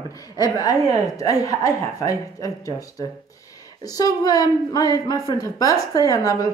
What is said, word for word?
Um, I, uh, I, I have, I, I just, uh, so um, my, my friend have birthday and I will